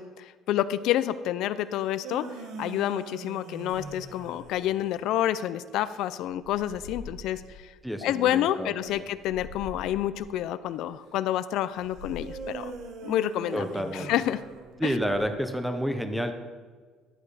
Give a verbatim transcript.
pues lo que quieres obtener de todo esto ayuda muchísimo a que no estés como cayendo en errores o en estafas o en cosas así. Entonces, Sí, eso es es muy bueno, pero sí importante. hay que tener como ahí mucho cuidado cuando, cuando vas trabajando con ellos, pero muy recomendable. Totalmente. Sí, la verdad es que suena muy genial.